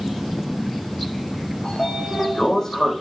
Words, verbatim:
Doors closed.